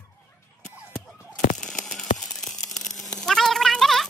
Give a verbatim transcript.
Ngapain kurang gede?